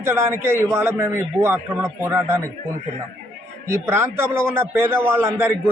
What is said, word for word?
కే ఇవాళ మేము ఈ భూ ఆక్రమణ పోరాటానికి పూనుకున్నాం. ఈ ప్రాంతంలో ఉన్న పేదవాళ్ళందరికీ